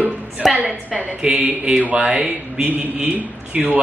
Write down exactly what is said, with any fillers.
Spell it, spell it. K A Y B E E Q